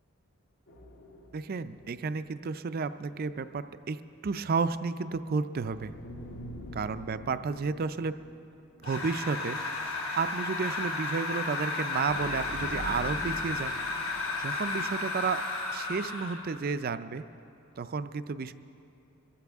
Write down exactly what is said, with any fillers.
দেখেন, এখানে কিন্তু আসলে আপনাকে ব্যাপারটা একটু সাহস নিয়ে কিন্তু করতে হবে। কারণ ব্যাপারটা যেহেতু আসলে ভবিষ্যতে আপনি যদি আসলে বিষয়গুলো তাদেরকে না বলে আপনি যদি আরো পিছিয়ে যান, যখন বিষয়টা তারা শেষ মুহূর্তে যেয়ে জানবে, তখন কিন্তু বিষ